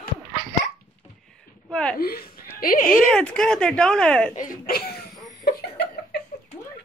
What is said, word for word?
What? Eat it, eat it. It's good. They're donuts.